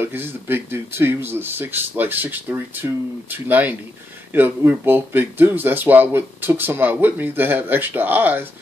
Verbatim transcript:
because he's a big dude too. He was a six, like six three, two two ninety. You know, we were both big dudes. That's why I would, took somebody with me to have extra eyes,